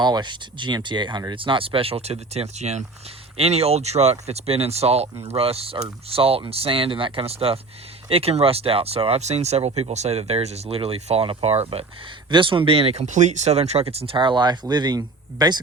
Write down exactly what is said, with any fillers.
polished G M T eight hundred. It's not special to the tenth gen. Any old truck that's been in salt and rust, or salt and sand and that kind of stuff, it can rust out. So I've seen several people say that theirs is literally falling apart, but this one being a complete Southern truck its entire life, living basically